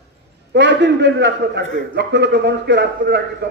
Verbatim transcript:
কয়দিন বেঁধে রাস্তা থাকবে? লক্ষ লক্ষ মানুষকে রাস্তাতে রাখি